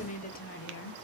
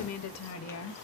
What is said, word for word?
made it to my ear.